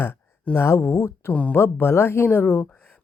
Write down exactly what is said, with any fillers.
ನಾವು ತುಂಬ ಬಲಹೀನರು